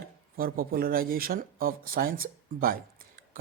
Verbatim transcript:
for popularization of science by